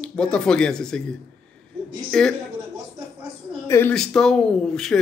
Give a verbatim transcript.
Botafoguense esse aqui. O bicho e... pega o negócio, não é fácil, não. Eles estão...